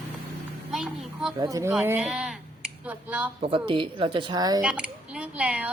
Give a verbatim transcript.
ไม่มีควบคุมก่อนหน้าปลดล็อกปกติเราจะใช้เลือกแล้ว